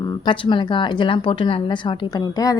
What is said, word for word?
பச்சை மிளகாய் இதெல்லாம் போட்டு நல்லா சாட்டே பண்ணிவிட்டு அது